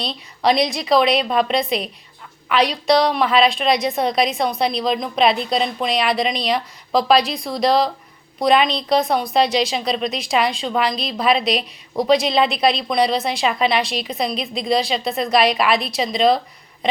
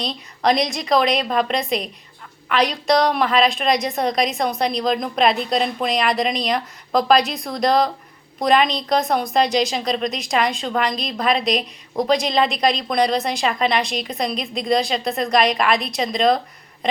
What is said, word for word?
अनिलजी कवडे भाप्रसे, आयुक्त महाराष्ट्र राज्य सहकारी संस्था निवडणूक प्राधिकरण पुणे, आदरणीय पप्पाजी सूद पुराणिक संस्था जयशंकर प्रतिष्ठान, शुभांगी भारदे, उपजिल्हाधिकारी पुनर्वसन शाखा नाशिक, संगीत दिग्दर्शक तसेच गायक आदी चंद्र